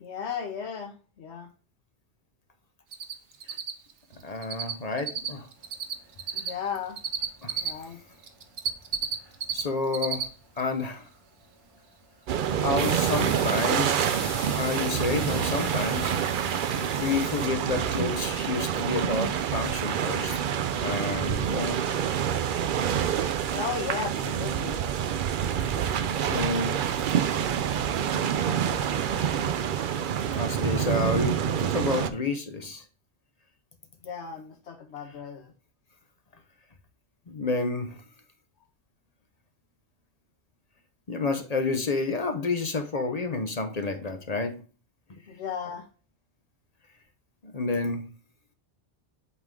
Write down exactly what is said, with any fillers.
Yeah, yeah, yeah. Uh, right. Yeah. Right. So, and how sometimes, how you say, how sometimes we forget that church used to be about function first. Um, Oh, yeah. as this, uh, we talk about races. Yeah, let's talk about the. Then you must, uh, you say, yeah, dresses are for women, something like that, right? Yeah. And then